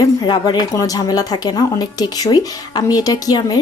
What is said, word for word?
রাবারের কোনো ঝামেলা থাকে না, অনেক টেকসই। আমি এটা কিয়ামের